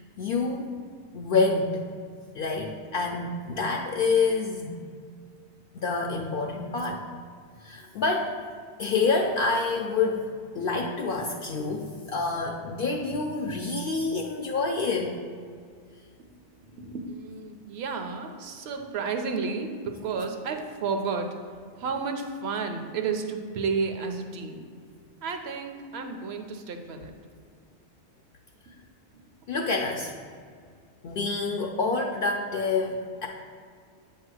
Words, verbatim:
You went, right? And that is the important part. But here I would like to ask you, uh, did you really enjoy it? Mm, yeah, surprisingly, because I forgot how much fun it is to play as a team. I think I'm going to stick with it. Look at us, being all productive